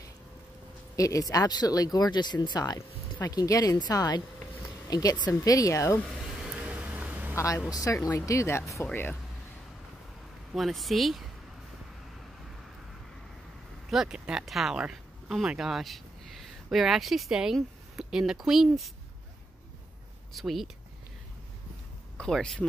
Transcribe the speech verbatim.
It is absolutely gorgeous inside. If I can get inside and get some video, I will certainly do that for you. Want to see? Look at that tower. Oh my gosh. We are actually staying in the Queen's suite. Of course,